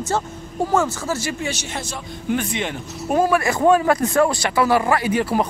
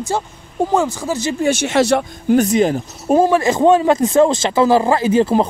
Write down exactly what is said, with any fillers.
انت المهم تقدر تجيب فيها شي حاجه مزيانه. عموما الاخوان ما تنساوش تعطيونا الراي ديالكم